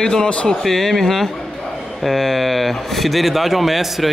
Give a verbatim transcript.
do nosso P M, né? É, fidelidade ao mestre aí.